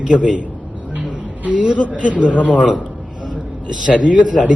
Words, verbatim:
ഇതൊക്കെ നിറമാണ് ശരീരത്തിൽ അടി